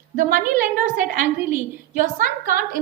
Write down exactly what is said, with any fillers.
The money lender said angrily, "Your son can't